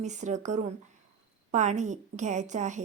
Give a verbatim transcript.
मिश्र करून पाणी घ्यायचं आहे.